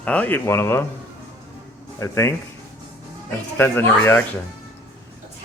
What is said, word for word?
I'll eat one of them, I think. It depends on your reaction.